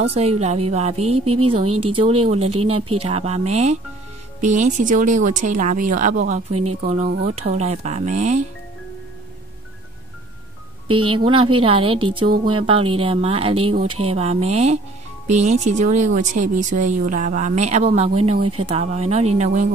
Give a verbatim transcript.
ဆွဲယူလာပြီးပါပြီပြီးပြီဆိုရင်ဒီကျိုးလေးကိုလက်လေးနဲ့ဖိထားပါမယ်ပြီးရင်စီကျိုးလေးကိုချိတ်လာပြီးတော့အပေါ်ကဖွင့်နေအကုန်လုံးကိုထုတ်လိုက်ပါမယ်ပြီးရင်ခုနဖိထားတဲ့ဒီကျိုးခွင်းပေါက်လေးထဲမှာအလေးကိုထည့်ပါမယ်ပြီးရင်စီကျိုးလေးကိုချိတ်ပြီးဆွဲယူလာပါမယ်အပေါ်မှာခွင်းနှဝင်းဖြစ်သွားပါမယ်เนาะဒီနှဝင်း